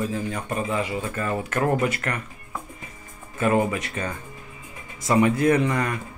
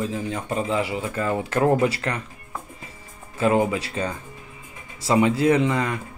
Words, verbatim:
Сегодня у меня в продаже вот такая вот коробочка. Коробочка самодельная.